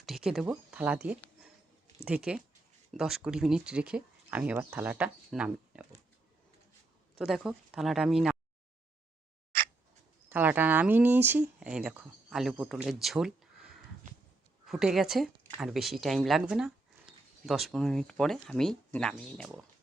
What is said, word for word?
ঢেকে দেবো থালা দিয়ে, ঢেকে দশ কুড়ি মিনিট রেখে আমি এবার থালাটা নামিয়ে নেব। তো দেখো থালাটা আমি না থালাটা নামিয়ে নিয়েছি। এই দেখো আলু পটলের ঝোল ফুটে গেছে, আর বেশি টাইম লাগবে না, দশ পনেরো মিনিট পরে আমি নামিয়ে নেব।